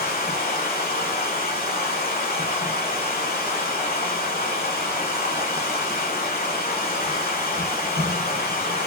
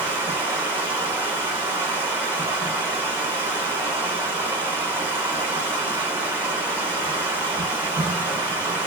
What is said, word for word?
(no speech)